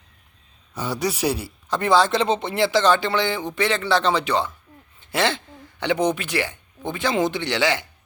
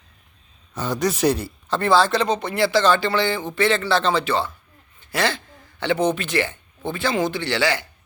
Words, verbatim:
അത് ശരി. അപ്പോൾ ഈ വാഴക്കൊല ഇപ്പോൾ ഇനി എത്ര കാട്ടി നമ്മൾ ഉപ്പേരിയൊക്കെ ഉണ്ടാക്കാൻ പറ്റുമോ? ഏ അല്ല പോപ്പിച്ചേ പോപ്പിച്ചാൽ മൂത്തിട്ടില്ല അല്ലേ?